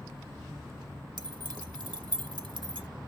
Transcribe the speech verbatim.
(no speech)